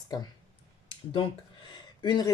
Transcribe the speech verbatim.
Donc, une